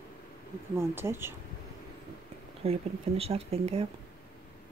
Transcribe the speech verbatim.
advantage. Hurry up and finish that finger.